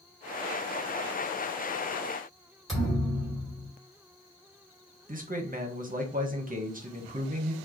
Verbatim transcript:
This great man was likewise engaged in improving